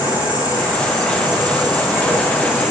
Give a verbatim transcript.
(no speech)